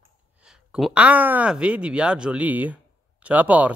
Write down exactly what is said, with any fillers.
Com- ah, vedi Viaggio lì? C'è la porta.